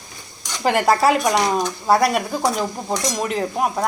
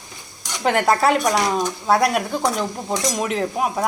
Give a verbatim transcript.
இப்போ இந்த தக்காளி பழம் வதங்கிறதுக்கு கொஞ்சம் உப்பு போட்டு மூடி வைப்போம். அப்போ